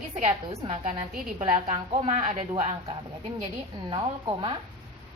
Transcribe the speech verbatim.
seratus, maka nanti di belakang koma ada dua angka, berarti menjadi nol koma